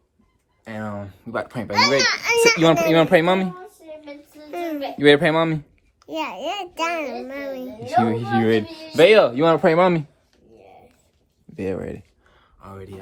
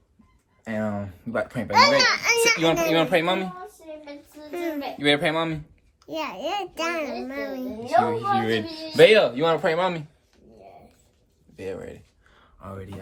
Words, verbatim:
Um, you about to pray, baby. You ready? You want you want to pray, mommy? You ready to pray, mommy? Yeah, yeah, done, mommy. You, you ready? Vale, you want to pray, mommy? Yes. Vale ready. Already.